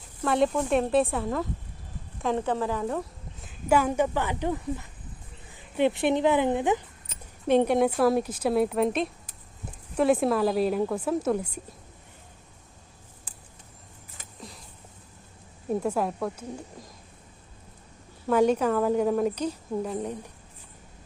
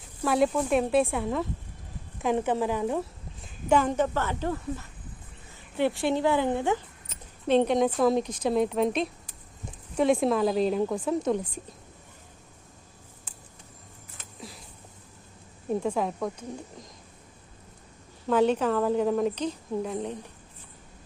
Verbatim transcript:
మల్లెపూలు తెంపేశాను, కనకాంబరాలు. దాంతోపాటు రేపు శనివారం కదా, వెంకన్న స్వామికి ఇష్టమైనటువంటి తులసి మాల వేయడం కోసం తులసి ఇంత సరిపోతుంది. మళ్ళీ కావాలి కదా మనకి, ఉండండి.